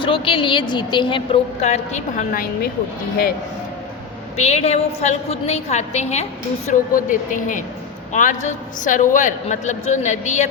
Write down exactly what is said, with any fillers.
दूसरों के लिए जीते हैं, परोपकार की भावना इनमें होती है। पेड़ है वो फल खुद नहीं खाते हैं, दूसरों को देते हैं। और जो सरोवर मतलब जो नदी या